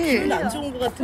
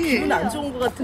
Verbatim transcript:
남좋은 것 같은